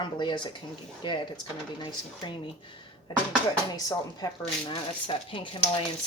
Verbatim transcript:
crumbly as it can get. It's going to be nice and creamy. I didn't put any salt and pepper in that. That's that pink Himalayan